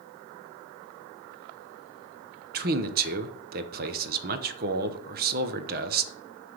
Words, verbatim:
Between the two, they placed as much gold or silver dust